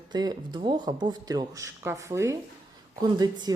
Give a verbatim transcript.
вдвох або в трьох. Шкафи, кондиціонери.